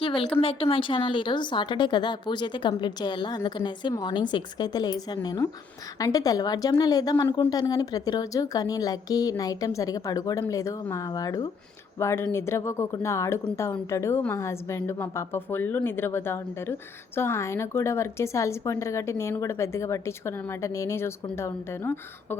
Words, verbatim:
Welcome back to my channel. ఈరోజు Saturday కదా, పూజ అయితే కంప్లీట్ చేయాలా, అందుకనేసి మార్నింగ్ సిక్స్కి అయితే లేసాను నేను. అంటే తెల్లవారుజామున లేద్దాం అనుకుంటాను కానీ ప్రతిరోజు, కానీ లక్కీ నైట్ టైం సరిగా పడుకోవడం లేదు. మా వాడు వాడు నిద్రపోకోకుండా ఆడుకుంటూ ఉంటాడు. మా హస్బెండ్ మా పాప ఫుల్ నిద్రపోతూ ఉంటారు. సో ఆయన కూడా వర్క్ చేసి అలసిపోయింటారు కాబట్టి నేను కూడా పెద్దగా పట్టించుకోను అనమాట, నేనే చూసుకుంటూ ఉంటాను. ఒక